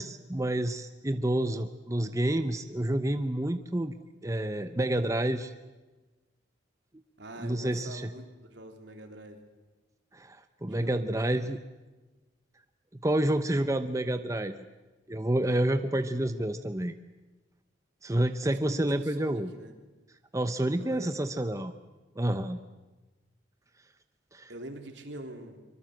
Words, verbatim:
mais idoso nos games, eu joguei muito é, Mega Drive. Ah, Não eu sei se... gostava che- muito dos jogos do Mega Drive. O Mega Joguei Drive. bastante. Qual jogo você jogava no Mega Drive? Eu vou, aí eu já compartilho os meus também. Se você se é que você O lembra de algum. Sonic, né? Ah, o Sonic é Aham. sensacional. Aham. Eu lembro que tinha um,